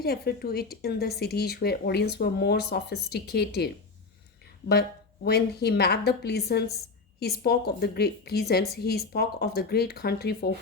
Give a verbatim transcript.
refer to it in the cities where audiences were more sophisticated. But when he met the peasants, he spoke of the great peasants, he spoke of the great country for